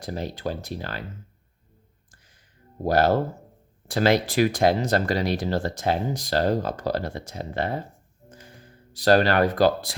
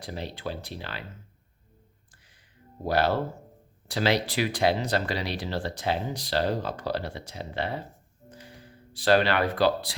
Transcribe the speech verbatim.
to make twenty-nine? Well, to make two tens, I'm going to need another ten, so I'll put another ten there. So now we've got